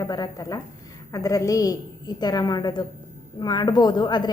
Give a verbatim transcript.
ಬರುತ್ತಲ್ಲ ಅದರಲ್ಲಿ ಈ ಥರ ಮಾಡೋದು ಮಾಡ್ಬೋದು. ಆದರೆ